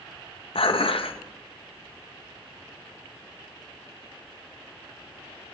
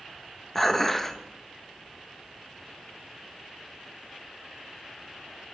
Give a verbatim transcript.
(no speech)